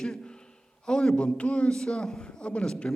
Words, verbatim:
які, а вони бунтуються або не сприймають.